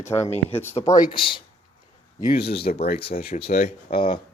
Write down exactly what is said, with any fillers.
Every time he hits the brakes, uses the brakes, I should say, uh,